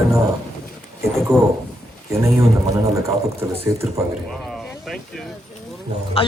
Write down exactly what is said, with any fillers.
ஆனால் எனக்கோ என்னையும் இந்த மன்னனால் காப்பகத்தில் சேர்த்துருப்பாங்க.